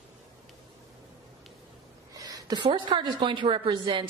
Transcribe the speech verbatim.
The fourth card is going to represent